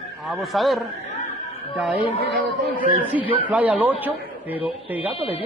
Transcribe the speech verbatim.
Vamos a ver. Dae sencillo, fly al ocho, pero pegándole bien.